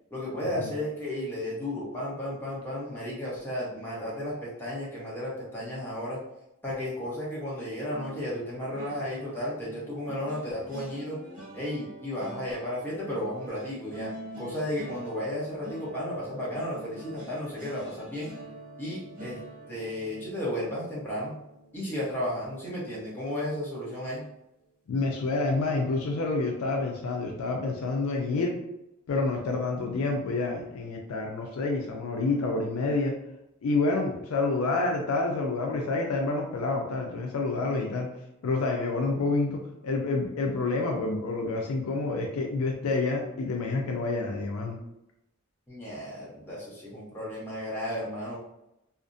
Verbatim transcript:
Lo que puedes hacer es que le des duro, pam, pam, pam, pam, marica, o sea, matate las pestañas, que mate las pestañas ahora, para que cosas que cuando llegue la noche ya tú estés más relajado ahí, total, te echas tu comelona, te das tu bañito, ey, y vas allá para la fiesta, pero vas un ratico, ya. Cosa de que cuando vayas ese ratico, pan, la pasas bacano, la felicitas, tal, no sé qué, la pasas bien, y este, che, te devuelvas temprano y sigas trabajando, ¿sí me entiendes? ¿Cómo ves esa solución ahí? Me suena, es más, incluso eso es lo que yo estaba pensando. Yo estaba pensando en ir, pero no estar tanto tiempo ya, en estar, no sé, quizá una horita, hora y media. Y bueno, saludar, tal, saludar, porque sabes que también van los pelados, tal, entonces saludarlos y tal. Pero también me pone un poquito, el, el, el problema, pues, o lo que me hace incómodo es que yo esté allá y te imaginas que no vaya nadie, mano. Mierda, eso sí es un problema grave, hermano.